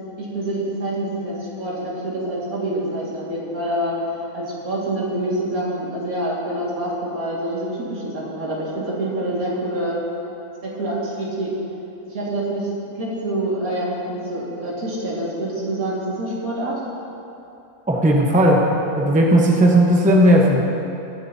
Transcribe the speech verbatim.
Ich persönlich bezeichne es nicht als Sport. Ich glaube, ich würde das als Hobby bezeichnen auf jeden Fall, aber als Sport sind dann für mich so Sachen, also ja, genau, so Basketball, so diese typischen Sachen halt, aber ich finde es auf jeden Fall eine sehr coole sehr coole Aktivität. Also, ich hatte das nicht kennst du äh, ja, kennst du, äh, Tischtennis? Würdest du sagen, das ist eine Sportart? Auf jeden Fall. Da bewegt man sich ja so ein bisschen im Nerven.